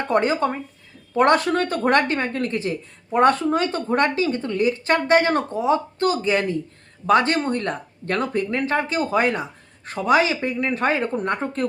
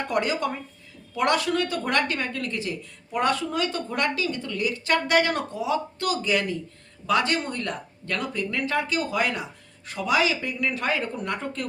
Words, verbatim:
করেও কমেন্ট, পড়াশুনোয় তো ঘোড়ার ডিম, একজন লিখেছে পড়াশুনোয় তো ঘোড়ার ডিম কিন্তু লেকচার দেয় যেন কত জ্ঞানী, বাজে মহিলা, যেন প্রেগনেন্ট আর কেউ হয় না, সবাই প্রেগনেন্ট হয়, এরকম নাটক কেউ